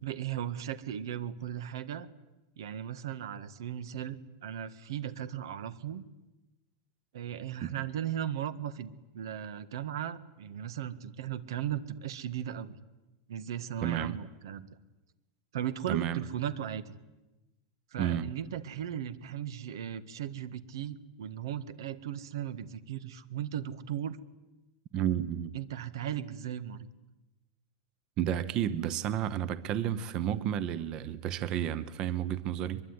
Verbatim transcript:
ب- هو بشكل إيجابي وكل حاجة. يعني مثلا على سبيل المثال أنا في دكاترة أعرفهم. إيه، إحنا عندنا هنا المراقبة في الجامعة، يعني مثلا لما بتمتحنوا الكلام ده مبتبقاش شديدة قوي، مش زي الثانوية تمام. عامة والكلام ده. فبيدخلوا تمام. بالتليفونات عادي. امم. فإن أنت تحل الامتحان بش- بشات جي بي تي، وإن هو أنت قاعد طول السنة ما بتذاكرش وأنت دكتور، امم. أنت هتعالج إزاي المريض؟ ده اكيد، بس انا انا بتكلم في مجمل ال- البشريه، انت فاهم وجهه نظري.